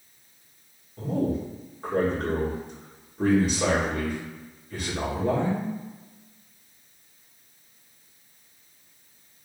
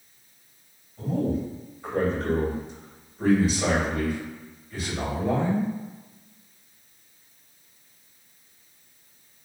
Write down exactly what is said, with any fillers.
"Oh!" cried the girl, breathing a sigh of relief. "Is it our line?"